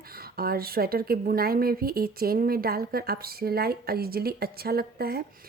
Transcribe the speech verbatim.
और स्वेटर के बुनाई में भी ये चेन में डालकर आप सिलाई इजीली अच्छा लगता है।